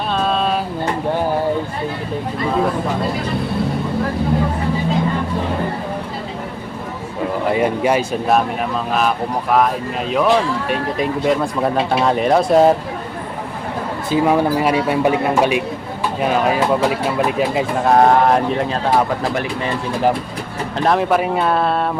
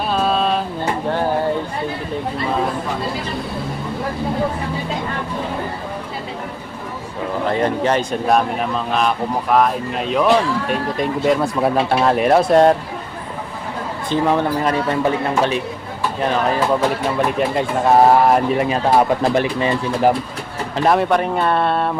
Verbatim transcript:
Ah, yan guys. Thank you, thank you mga So, ayan guys. Ang dami na mga kumakain ngayon. Thank you, thank you very much. Magandang tanghali. Hello, sir. Si mama naman kanina pa yung balik ng balik. Yan o, kanina pa balik ng balik yan guys. Naka, hindi lang yata apat na balik na yan si madam. Ang dami pa rin uh,